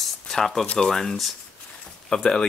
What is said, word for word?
top of the lens of the L E D.